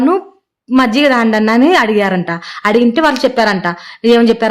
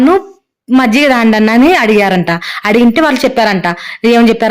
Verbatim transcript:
మజ్జిగ తాండన్న అని అడిగారంట. అడిగితే వాళ్ళు చెప్పారంట, ఏమని చెప్పారు,